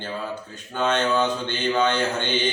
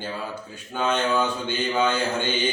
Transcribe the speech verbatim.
धन्यवाद। कृष्णाय वासुदेवाय हरे।